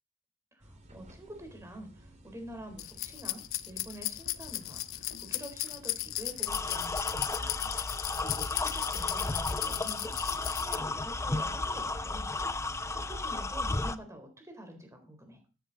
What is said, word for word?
어, 친구들이랑 우리나라 무속 신화, 일본의 칭찬문화, 북유럽 신화도 비교해보고 문화마다 어떻게 다른지가 궁금해.